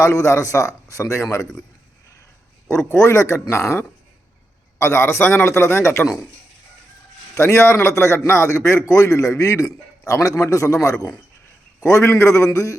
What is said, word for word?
ஆளுவது அரசா சந்தேகமாக இருக்குது. ஒரு கோயிலை கட்டினா அது அரசாங்க நிலத்தில் தான் கட்டணும். தனியார் நிலத்தில் கட்டினா அதுக்கு பேர் கோயில் இல்லை, வீடு. அவனுக்கு மட்டும் சொந்தமாக இருக்கும். கோவிலுங்கிறது வந்து